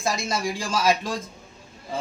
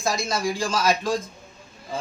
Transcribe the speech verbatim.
સાડીના વિડીયોમાં આટલું જ.